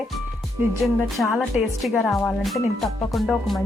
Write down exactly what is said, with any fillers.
నిజంగా చాలా టేస్టీగా రావాలంటే నేను తప్పకుండా ఒక